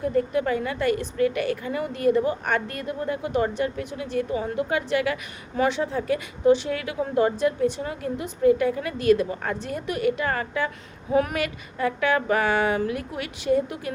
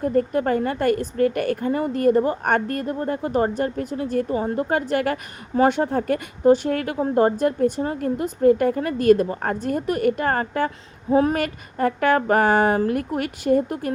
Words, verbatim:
দেখতে পাই না, তাই স্প্রেটা এখানেও দিয়ে দেবো। আর দিয়ে দেবো দেখো দরজার পেছনে, যেহেতু অন্ধকার জায়গায় মশা থাকে তো সেই রকম দরজার পেছনেও কিন্তু স্প্রেটা এখানে দিয়ে দেবো। আর যেহেতু এটা একটা হোমমেড একটা লিকুইড সেহেতু কিন্তু